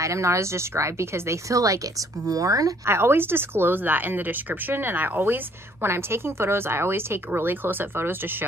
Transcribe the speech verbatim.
item not as described because they feel like it's worn. I always disclose that in the description, and I always, when I'm taking photos, I always take really close-up photos to show